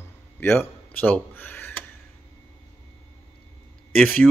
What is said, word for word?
Yep. So if you